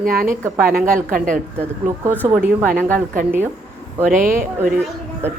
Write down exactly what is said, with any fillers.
ഞാൻ പനം കൽക്കണ്ട എടുത്തത്, ഗ്ലൂക്കോസ് പൊടിയും പനം കൽക്കണ്ടയും ഒരേ ഒരു